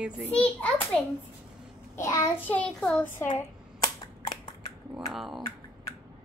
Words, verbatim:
Amazing. See, it opens. Yeah, I'll show you closer. Wow.